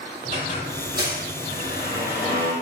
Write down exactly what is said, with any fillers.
(no speech)